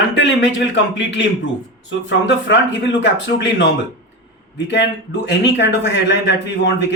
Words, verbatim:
frontal image will completely improve. So from the front, he will look absolutely normal. We can do any kind of a hairline that we want. We can